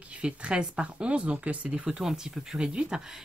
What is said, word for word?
qui fait treize par onze, donc c'est des photos un petit peu plus réduites.